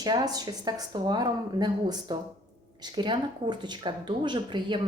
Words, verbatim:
час щось так з товаром не густо. Шкіряна курточка, дуже приємно